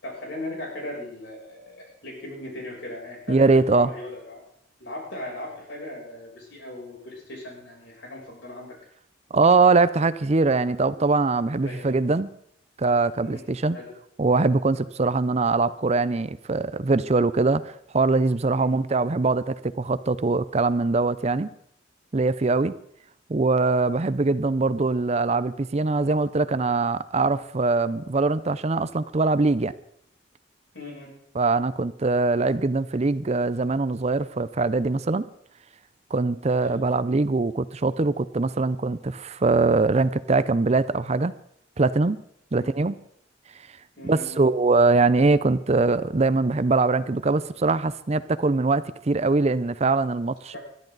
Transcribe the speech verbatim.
طب خلينا نرجع كده لل- للجيمنج تاني وكده. يعني انت يا ريت الفترة اه. الأخيرة لعبت لعبت حاجة بي سي أو بلاي ستيشن؟ يعني حاجة مفضلة عندك؟ اه لعبت حاجات كتيره يعني. طب طبعا انا بحب زي فيفا ايه؟ جدا ك كبلاي مم، ستيشن. حلو. واحب كونسبت بصراحه ان انا العب كوره يعني في فيرتشوال وكده. حوار لذيذ بصراحه مم، وممتع، وبحب اقعد اتكتك واخطط والكلام من دوت يعني. ليا فيه قوي. وبحب جدا برضو الالعاب البي سي. انا زي ما قلت لك انا اعرف فالورنت عشان انا اصلا كنت بلعب ليج يعني. مم، فانا كنت آه، لعيب جدا في ليج آه، زمان وانا صغير في في اعدادي مثلا. كنت آه، حلو. بلعب ليج وكنت شاطر، وكنت مثلا كنت في آه، الرانك بتاعي كان بلات او حاجه. بلاتينوم. مم، بلاتينيوم. بس مم، ويعني ايه كنت آه، دايما بحب العب رانك دوكا. بس بصراحه حاسس ان هي بتاكل من وقتي كتير قوي، لان فعلا الماتش